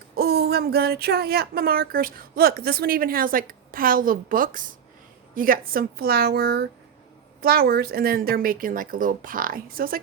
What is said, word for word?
Oh, I'm gonna try out my markers. Look, this one even has like a pile of books. You got some flower, flowers, and then they're making like a little pie. So it's like